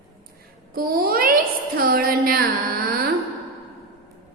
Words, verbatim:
કોઈ સ્થળના